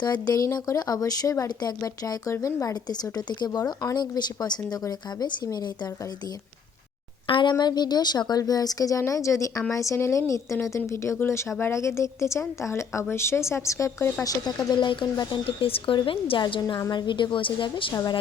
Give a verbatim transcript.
তো আর দেরি না করে অবশ্যই বাড়িতে একবার ট্রাই করবেন। বাড়িতে ছোট থেকে বড় অনেক বেশি পছন্দ করে খাবে সিমের এই তরকারি দিয়ে। আর আমার ভিডিও সকল ভিউয়ার্সকে জানাই, যদি আমার চ্যানেলের নিত্য নতুন ভিডিওগুলো সবার আগে দেখতে চান তাহলে অবশ্যই সাবস্ক্রাইব করে পাশে থাকা বেল আইকন বাটনটি প্রেস করবেন, যার জন্য আমার ভিডিও পৌঁছে যাবে সবার আগে।